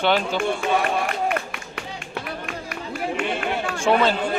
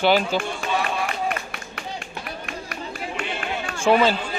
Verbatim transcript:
Showman.